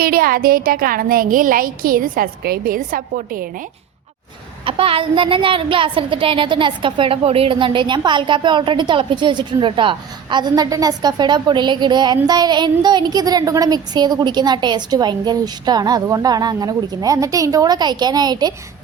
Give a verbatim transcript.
Video ആദ്യമായിട്ടാണ് കാണുന്നതെങ്കിൽ like ചെയ്ത് സബ്സ്ക്രൈബ് ചെയ്ത് സപ്പോർട്ട് ചെയ്യണേ. അപ്പോൾ ആദ്യം തന്നെ ഞാൻ ഒരു ഗ്ലാസ് എടുത്തിട്ട് അതിനകത്ത് നെസ്കഫേയുടെ പൊടി ഇടുന്നുണ്ട്. ഞാൻ പാൽക്കാപ്പി ഓൾറെഡി തിളപ്പിച്ച് വെച്ചിട്ടുണ്ട് കേട്ടോ. അത് എന്നിട്ട് നെസ്കഫേയുടെ പൊടിയിലേക്ക് ഇടുക. എന്തായാലും എന്തോ എനിക്കിത് രണ്ടും കൂടെ മിക്സ് ചെയ്ത് കുടിക്കുന്ന ആ ടേസ്റ്റ് ഭയങ്കര ഇഷ്ടമാണ്, അതുകൊണ്ടാണ് അങ്ങനെ കുടിക്കുന്നത്. എന്നിട്ട് ഇതിൻ്റെ കൂടെ കഴിക്കാനായിട്ട്